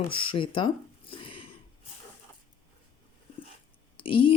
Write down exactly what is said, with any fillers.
розшита. І